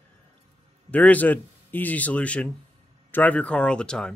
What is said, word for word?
There is an easy solution. Drive your car all the time.